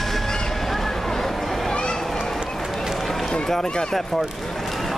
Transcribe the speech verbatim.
Well, God, I got that part.